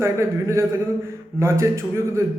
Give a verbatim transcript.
তাই না বিভিন্ন জায়গায় কিন্তু নাচের ছবিও কিন্তু